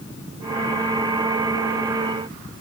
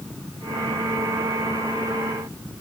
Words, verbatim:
(no speech)